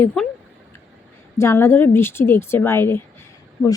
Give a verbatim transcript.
দেখুন জানলা ধরে বৃষ্টি দেখছে বাইরে বসে।